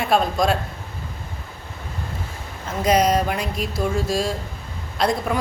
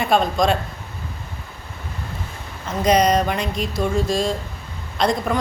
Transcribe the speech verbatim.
காவல் போகிறார். அங்கே வணங்கி தொழுது அதுக்கப்புறமா